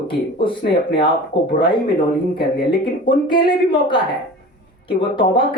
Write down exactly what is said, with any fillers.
कि उसने अपने आप को बुराई में नौलीन कर लिया, लेकिन उनके लिए भी मौका है कि वो तौबा